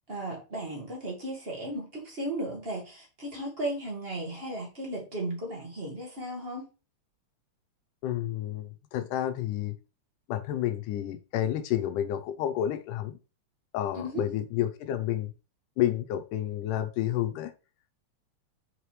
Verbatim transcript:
Ờ, bạn có thể chia sẻ một chút xíu nữa về cái thói quen hàng ngày hay là cái lịch trình của bạn hiện ra sao hông? Ừm, thật ra thì bản thân mình thì cái lịch trình của mình nó cũng không cố định lắm. Ờ, Ừm hứm. bởi vì nhiều khi là mình mình, kiểu, mình làm tùy hứng ấy.